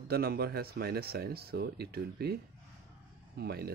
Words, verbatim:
the number has minus sign, so it will be minus.